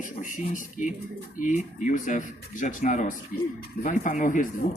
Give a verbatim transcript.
Osiński i Józef Grzecznarowski. Dwaj panowie z dwóch